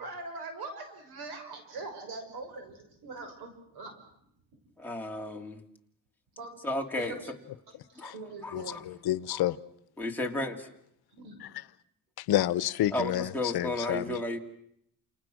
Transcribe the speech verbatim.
What was that? Um. So okay. So, what do you say, Prince? Nah, I was speaking, oh, man. What's, what's going on? How you feel like?